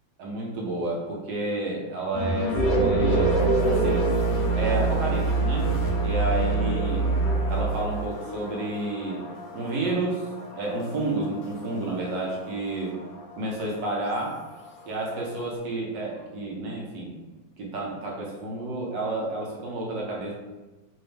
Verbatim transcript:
É muito boa, porque ela é sobre, assim, é apocalipse, né? E aí ela fala um pouco sobre um vírus, é, um fungo, um fungo na verdade, que começou a espalhar e as pessoas que, é, que né, enfim, que tá, tá com esse fungo, ela, elas ficam loucas da cabeça